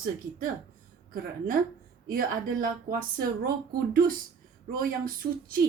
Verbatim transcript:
kuasa kita, kerana ia adalah kuasa Roh Kudus, Roh yang suci